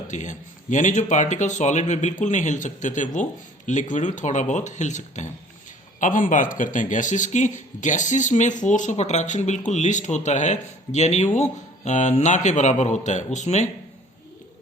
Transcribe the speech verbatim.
जाती है, यानी जो पार्टिकल सॉलिड में बिल्कुल नहीं हिल सकते थे वो लिक्विड में थोड़ा बहुत हिल सकते हैं। अब हम बात करते हैं गैसेस की। गैसेस में फोर्स ऑफ अट्रैक्शन बिल्कुल लिस्ट होता है, यानी वो ना के बराबर होता है। उसमें